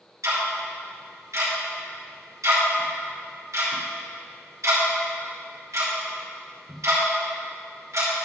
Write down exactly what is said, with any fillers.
(no speech)